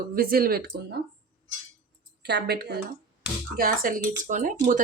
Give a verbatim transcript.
whistle పెట్టుకుందాం, cap పెట్టుకుందాం, gas వెలిగించుకొని మూత